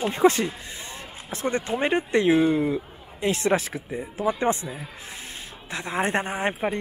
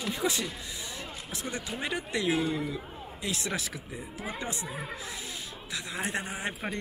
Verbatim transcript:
おみこし、あそこで止めるっていう演出らしくて止まってますね。ただあれだな、やっぱり